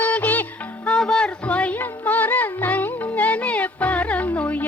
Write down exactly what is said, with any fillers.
അവർ സ്വയം മറന്നങ്ങനെ പറന്നു